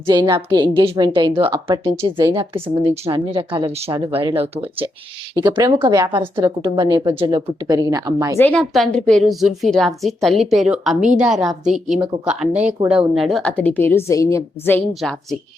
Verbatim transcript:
జైనాబ్ కి ఎంగేజ్మెంట్ అయిందో అప్పటి నుంచి జైనాబ్ కి సంబంధించిన అన్ని రకాల విషయాలు వైరల్ అవుతూ వచ్చాయి. ఇక ప్రముఖ వ్యాపారస్తుల కుటుంబ నేపథ్యంలో పుట్టి పెరిగిన అమ్మాయి జైనాబ్ తండ్రి పేరు జుల్ఫీ రాఫ్జీ, తల్లి పేరు అమీనా రాఫ్జీ. ఈమెకు ఒక అన్నయ్య కూడా ఉన్నాడు, అతడి పేరు జైన్ జైన్ రాఫ్జీ.